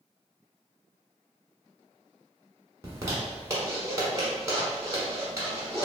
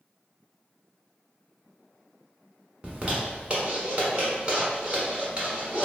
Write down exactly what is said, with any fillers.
(no speech)